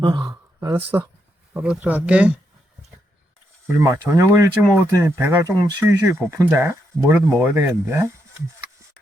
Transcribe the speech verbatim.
어, 알았어. 바로 들어갈게. 음. 우리 막 저녁을 일찍 먹었더니 배가 조금 쉬쉬 고픈데? 뭐라도 먹어야 되겠는데?